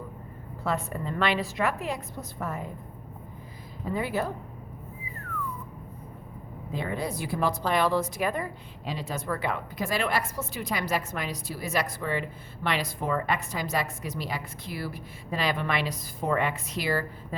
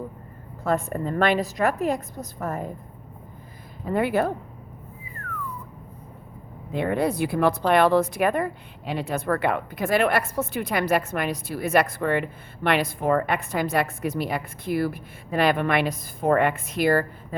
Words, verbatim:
plus, and then minus, drop the x plus five. And there you go. There it is. You can multiply all those together, and it does work out. Because I know x plus two times x minus two is x squared minus four. X times x gives me x cubed. Then I have a minus four x here. Then